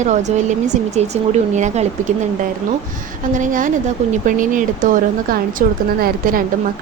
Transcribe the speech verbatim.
റോജവല്യമ്മയും സിമി ചേച്ചിയും കൂടി ഉണ്ണീനെ കളിപ്പിക്കുന്നുണ്ടായിരുന്നു. അങ്ങനെ ഞാനിതാ കുഞ്ഞിപ്പെണ്ണീനെ എടുത്ത് ഓരോന്ന് കാണിച്ചു കൊടുക്കുന്ന നേരത്തെ രണ്ടും മക്കൾ